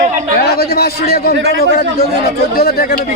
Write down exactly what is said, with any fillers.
পাঁচশো টাকা কম চোদ্দ হাজার টাকা